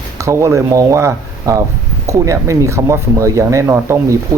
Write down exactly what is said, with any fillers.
เขาก็เลยมองว่าคู่นี้ไม่มีคำว่าเสมออย่างแน่นอนต้องมีผู้